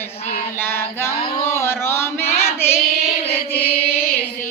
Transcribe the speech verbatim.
Sheila ગંગો રોમે Devji